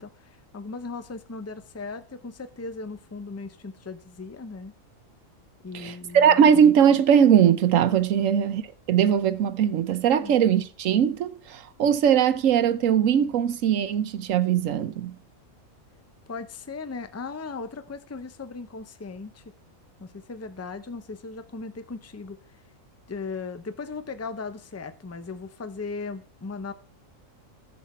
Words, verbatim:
Então, algumas relações que não deram certo, eu com certeza, eu no fundo, meu instinto já dizia, né? E... Será, mas então eu te pergunto, tá? Vou te re- devolver com uma pergunta. Será que era o instinto ou será que era o teu inconsciente te avisando? Pode ser, né? Ah, outra coisa que eu vi sobre inconsciente, não sei se é verdade, não sei se eu já comentei contigo. Uh, depois eu vou pegar o dado certo, mas eu vou fazer uma